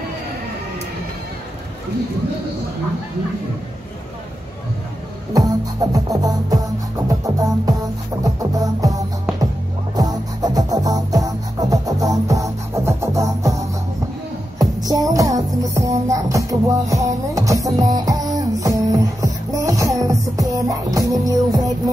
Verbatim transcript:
제일 높은 곳에 난 그 원해는 just a man answer 내 혈관 속에 날리는 you wake me